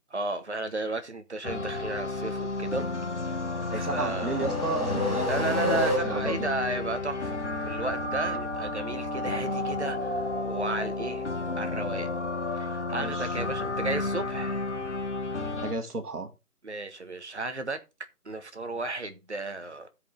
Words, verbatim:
اه فاحنا دلوقتي انت شايف داخلين على الصيف وكده. ف... هيسقع بالليل يا اسطى. لا لا لا لا ايه ده هيبقى تحفة. في الوقت ده يبقى جميل كده هادي كده وعلى ايه على الروايق. هاخدك يا باشا، انت جاي الصبح؟ حاجة الصبح اه. ماشي يا باشا، هاخدك نفطر واحد آه،